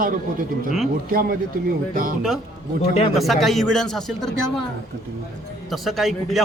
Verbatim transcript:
आरोप होते तुमचा गोठ्यामध्ये तुम्ही होता, कसा काही एव्हिडन्स असेल तर द्यावा. तसं काही कुठल्या